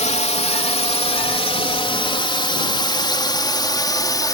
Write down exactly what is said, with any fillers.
(no speech)